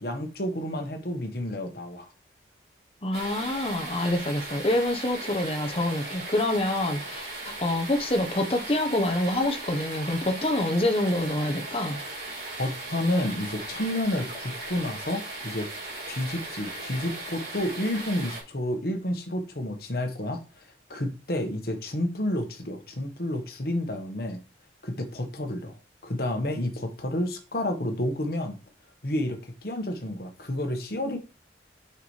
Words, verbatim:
양쪽으로만 해도 미디움 레어 나와. 아, 알겠어, 알겠어. 일 분 십오 초로 내가 적어놓을게. 그러면, 어, 혹시 막 버터 끼얹고 막 이런 거 하고 싶거든. 그럼 버터는 언제 정도 넣어야 될까? 버터는 이제 첫면을 굽고 나서 이제 뒤집지. 뒤집고 또 일 분 이십 초, 일 분 십오 초 뭐 지날 거야. 그때 이제 중불로 줄여. 중불로 줄인 다음에 그때 버터를 넣어. 그 다음에 이 버터를 숟가락으로 녹으면 위에 이렇게 끼얹어 주는 거야. 그거를 시어링